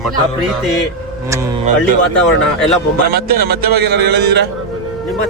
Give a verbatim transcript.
ಪ್ರೀತಿ, ಹಳ್ಳಿ ವಾತಾವರಣ ಎಲ್ಲ. ಮತ್ತೆ ಮತ್ತೆ ಬಗ್ಗೆ ಏನಾದ್ರು ಹೇಳಿದಿರಾ? ನಿಮ್ಮ